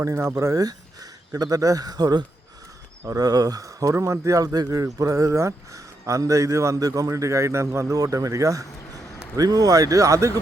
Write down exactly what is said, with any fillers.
பண்ணினா பிறகு கிட்டத்தட்ட ஒரு ஒரு ஒரு மத்தியாலத்துக்கு பிறகு தான் அந்த இது வந்து கம்யூனிட்டி கைட்லைன்ஸ் வந்து ஆட்டோமேட்டிக்காக ரிமூவ் ஆகிட்டு அதுக்கு